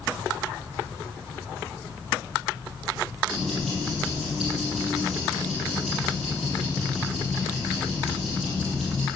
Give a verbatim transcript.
(no speech)